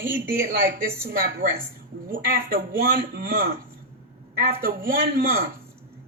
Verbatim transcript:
He did like this to my breast. After one month, after one month,